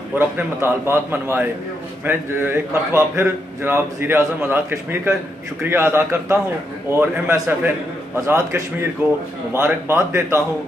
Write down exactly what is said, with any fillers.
और अपने मुतालबात मनवाए। मैं एक मरतबा फिर जनाब वज़ीर आज़म आज़ाद कश्मीर का शुक्रिया अदा करता हूँ और M S F N Azad Kashmir को मुबारकबाद देता हूँ